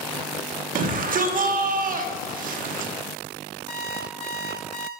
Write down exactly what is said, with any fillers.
Come on!